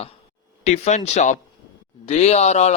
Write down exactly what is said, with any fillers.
tiffin shop. They are all